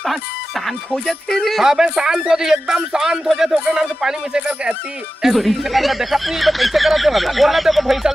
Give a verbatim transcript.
शांत हो जाती रे। हाँ बे शांत हो जाए, एकदम शांत हो जाए। तो नाम से पानी में से करके ऐसी ऐसी करके देखा नहीं तो कैसे करते बोला देखो भैंसा